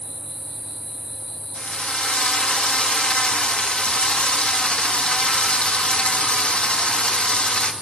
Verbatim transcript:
(no speech)